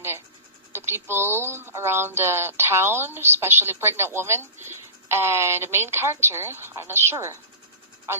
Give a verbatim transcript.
the people around the town, especially pregnant women, and the main character, I'm not sure. I